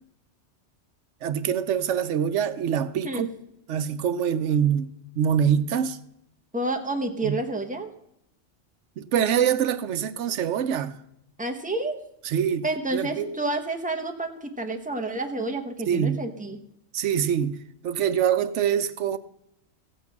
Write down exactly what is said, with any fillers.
¿A ti que no te gusta la cebolla? Y la pico, Hmm. así como en, en moneditas. ¿Puedo omitir la cebolla? Pero ese día te la comiste con cebolla. ¿Así? Sí, lo Entonces tú que- haces algo para quitarle el sabor a la cebolla porque yo lo sí, sentí. sí, sí. Lo que yo hago entonces cojo.